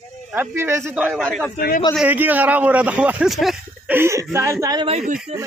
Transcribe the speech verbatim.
अब भी वैसे तो हमारे कब से बस एक ही खराब हो रहा था हमारे से। सारे सारे भाई गुस्से